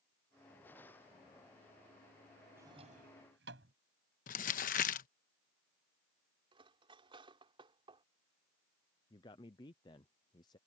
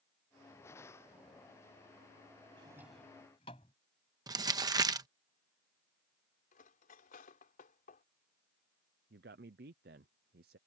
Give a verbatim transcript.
"You've got me beat then," he said.